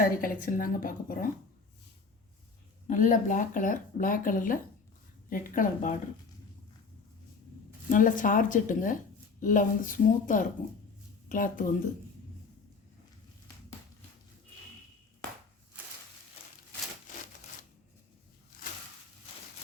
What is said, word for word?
Sorry collection தாங்க பார்க்க போகிறோம். நல்ல பிளாக் கலர், பிளாக் கலரில் ரெட் கலர் பார்டர், நல்ல சார்ஜெட்டுங்க, நல்லா வந்து ஸ்மூத்தாக இருக்கும் கிளாத்து வந்து.